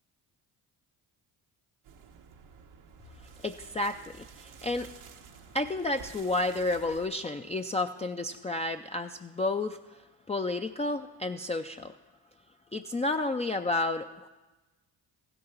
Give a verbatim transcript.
Exactly. And I think that's why the revolution is often described as both political and social. It's not only about